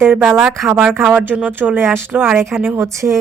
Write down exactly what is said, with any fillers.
রাতের বেলা খাবার খাওয়ার জন্য চলে আসলো। আর এখানে হচ্ছে